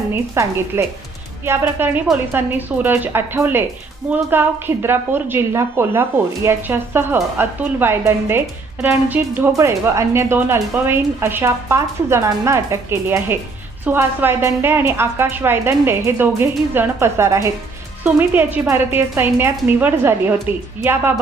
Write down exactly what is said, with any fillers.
यांनी सांगितले। या प्रकरणी पोलिसांनी सूरज आठवले, मूळगाव खिद्रापूर, जिल्हा कोल्हापूर याच्यासह अतुल वायदंडे, रणजित ढोबळे व अन्य दोन अल्पवयीन अशा पाच जणांना अटक केली आहे। सुहास वायदंडे आणि आकाश वायदंडे हे दोघेही जण पसार आहेत। सुमित याची भारतीय सैन्यात निवड झाली होती। याबाबत